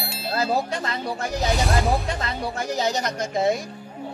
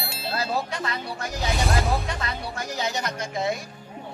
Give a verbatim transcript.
Rồi buộc các bạn buộc lại như vậy, rồi buộc các bạn buộc lại như vậy cho thật là kỹ.